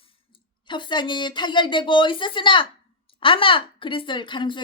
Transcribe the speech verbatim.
협상이 타결되고 있었으나 아마 그랬을 가능성이